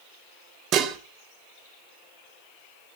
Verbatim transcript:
(no speech)